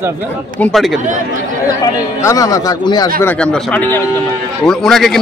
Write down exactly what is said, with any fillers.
কোন পার্টি কে দিবেন? না না না থাক, উনি আসবে না ক্যামেরার সামনে, ওনাকে